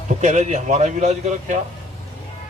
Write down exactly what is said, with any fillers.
तो कह रहे जी हमारा भी इलाज कर रखा।